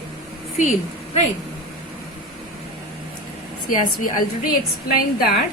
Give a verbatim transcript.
field, right? See, as we already explained that